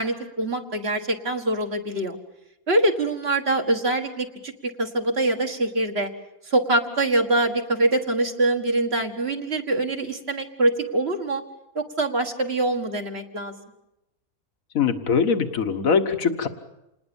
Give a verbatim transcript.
alternatif bulmak da gerçekten zor olabiliyor. Böyle durumlarda özellikle küçük bir kasabada ya da şehirde, sokakta ya da bir kafede tanıştığın birinden güvenilir bir öneri istemek pratik olur mu? Yoksa başka bir yol mu denemek lazım? Şimdi böyle bir durumda küçük